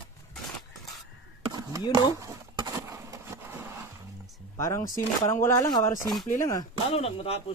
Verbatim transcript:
Yun oh. Parang sim, parang wala lang ah, parang simple lang ah. Lalo nagmatapos